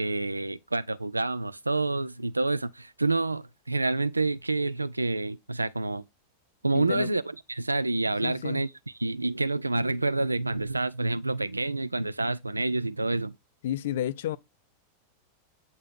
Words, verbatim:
eh, cuando jugábamos todos y todo eso. Tú no, generalmente, ¿qué es lo que, o sea, como, como Y uno a veces tenemos, se pone a pensar y a sí, hablar con sí. ellos y, y qué es lo que más recuerdas de cuando estabas, por ejemplo, pequeño y cuando estabas con ellos y todo eso? Sí, sí, de hecho.